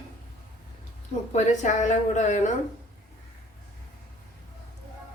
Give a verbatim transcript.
ഉപ്പൊരു ശകലം കൂടെ വേണം.